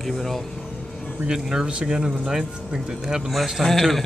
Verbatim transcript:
Give it all. We're getting nervous again in the ninth. I think that happened last time too.